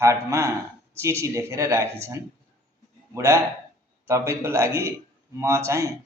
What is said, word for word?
खाटमा चिठी लेखेर राखिछन्। बुढा, तपाईको लागि म चाहिँ